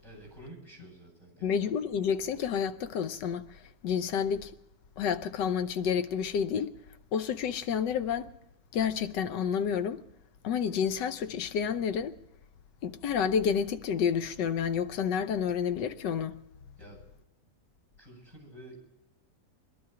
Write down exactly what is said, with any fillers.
Evet, ekonomik bir şey o zaten. Mecbur yiyeceksin ki hayatta kalasın ama cinsellik hayatta kalman için gerekli bir şey değil. O suçu işleyenleri ben gerçekten anlamıyorum. Ama hani cinsel suç işleyenlerin herhalde genetiktir diye düşünüyorum yani. Yoksa nereden öğrenebilir ki onu? Ya kültür ve